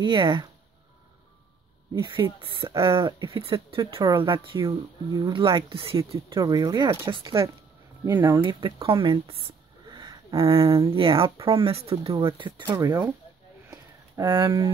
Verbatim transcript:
Yeah, if it's uh if it's a tutorial that you you would like to see a tutorial, yeah, just let me know, leave the comments, and yeah, I'll promise to do a tutorial. um